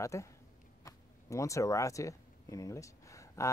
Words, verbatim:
Monserrate in English.